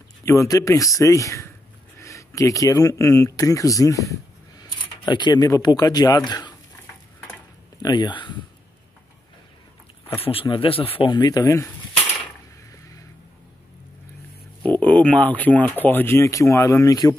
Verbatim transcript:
Eu até pensei que aqui era um, um trincozinho. Aqui é mesmo para pôr o cadeado. Aí, ó. Vai funcionar dessa forma aí, tá vendo? Ou eu marco aqui uma cordinha aqui, um arame aqui, eu